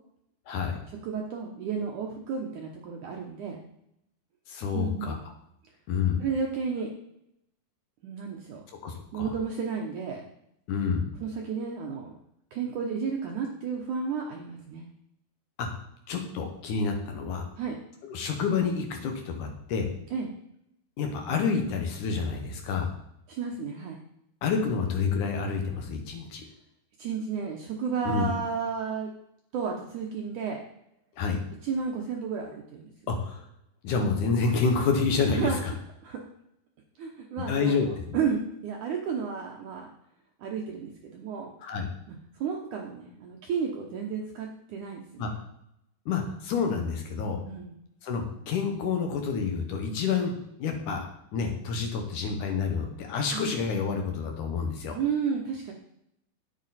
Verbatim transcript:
はい。職場と家の往復みたいなところがあるんで、うそうん。か。うん。それで余計に、なんでしょそっかそっう、運動か。もしてないんで、うん。この先ね、あの、健康でいれるかなっていう不安はありますね。あ、ちょっと気になったのは、はい。その職場に行く時とかって、ええ、やっぱ歩いたりするじゃないですか。しますね、はい。歩くのはどれくらい歩いてます？いちにち。いちにちね、職場うん。とあと通勤ではい。いちまんごせん歩ぐらい歩いてるんですよ。あ、じゃあもう全然健康的じゃないですか。まあ、大丈夫であの、すね。いや、歩くのは、まあ、歩いてるんですけども、はい。ま、その他のね、あの、筋肉を全然使ってないんですよ。まま、そうなんですけど、うん。その健康のことで言うと、一番やっぱね、年取って心配になるのって足腰が弱ることだと思うんですよ。うーん、確かに。